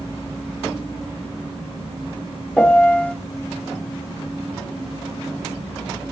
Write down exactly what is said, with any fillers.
(no speech)